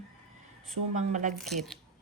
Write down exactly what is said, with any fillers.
sumang malagkit.